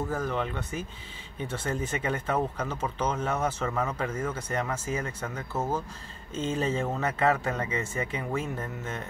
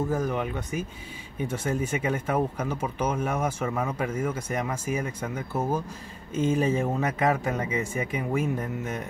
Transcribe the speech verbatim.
Google o algo así. Y entonces él dice que él estaba buscando por todos lados a su hermano perdido, que se llama así, Alexander Koval, y le llegó una carta en la que decía que en Winden,